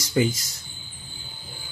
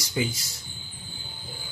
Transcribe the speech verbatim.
space.